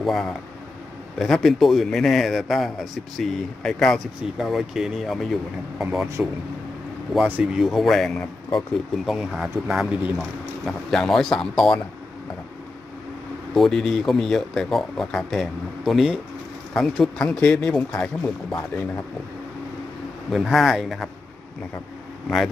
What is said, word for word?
ว่าแต่ถ้าเป็นตัวอื่นไม่แน่แต่ถ้าสิบสี่ ไอ เก้า สิบสี่ เก้าร้อยเค นี่เอาไม่อยู่นะครับความร้อนสูงเพราะว่า ซี พี ยู เขาแรงนะครับก็คือคุณต้องหาจุดน้ำดีๆหน่อยนะครับอย่างน้อยสามตอนนะครับตัวดีๆก็มีเยอะแต่ก็ราคาแพงนะตัวนี้ทั้งชุดทั้งเคสนี้ผมขายแค่หมื่นกว่าบาทเองนะครับผมหมื่นห้าเองนะครับนะครับหมาย